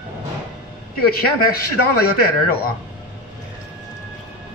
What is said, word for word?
这个前排适当的要带点肉啊。